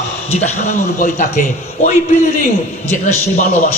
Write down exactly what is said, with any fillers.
যেটা হারানোর ভয় থাকে, ওই বিল্ডিং যেটা সে ভালোবাসে